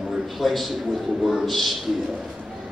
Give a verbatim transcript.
Replace it with the word still.